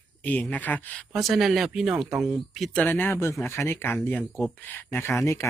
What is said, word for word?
เองนะคะเพราะฉะนั้นแล้วพี่น้องต้องพิจารณาเบิ่งนะคะในการเลี้ยงกบนะคะในการ